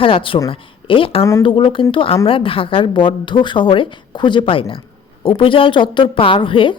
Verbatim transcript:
যাচ্ছ না। এই আনন্দগুলো কিন্তু আমরা ঢাকার বদ্ধ শহরে খুঁজে পাই না। উপজেলা চত্বর পার হয়ে